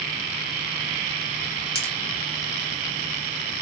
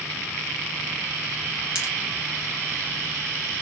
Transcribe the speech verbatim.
(no speech)